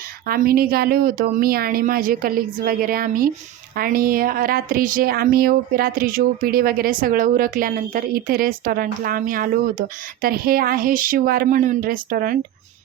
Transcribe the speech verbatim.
आम्ही निघालो होतो, मी आणि माझे कलिग्स वगैरे आम्ही. आणि रात्रीचे आम्ही ओ रात्रीची ओ पी डी वगैरे सगळं उरकल्यानंतर इथे रेस्टॉरंटला आम्ही आलो होतो. तर हे आहे शिवार म्हणून रेस्टॉरंट.